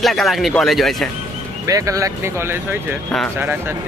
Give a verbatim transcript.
કેટલા કલાકની કોલેજ હોય છે? બે કલાકની કોલેજ હોય છે. સાડા સાત